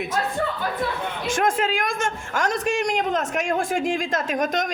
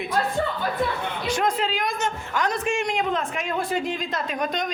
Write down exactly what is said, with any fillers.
Що, серйозно? А ну скажіть мені, будь ласка, його сьогодні вітати готові?